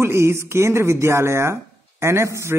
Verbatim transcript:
School is Kendriya Vidyalaya N F